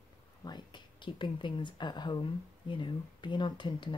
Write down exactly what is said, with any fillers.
like keeping things at home, you know, being on Tinternet